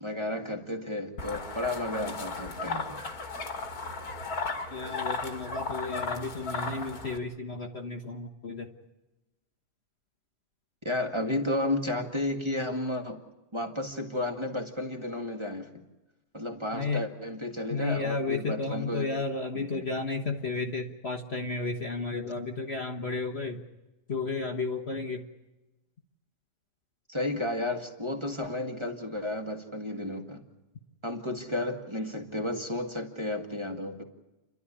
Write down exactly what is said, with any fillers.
वगैरह करते थे तो बड़ा मजा आता था। यार वो तो मजा तो यार अभी तो नहीं मिलते वैसी मजा करने को हमको इधर। यार अभी तो हम चाहते हैं कि हम वापस से पुराने बचपन के दिनों में जाएं, फिर मतलब पास्ट नहीं टाइम पे चले नहीं जाए यार, और फिर वैसे तो बचपन हम को। तो यार अभी तो जा नहीं सकते वैसे पास्ट टाइम में, वैसे हमारे तो अभी तो क्या हम बड़े हो गए, जो है अभी वो करेंगे। सही कहा यार, वो तो समय निकल चुका है बचपन के दिनों का। हम कुछ कर नहीं सकते, बस सोच सकते हैं अपनी यादों को।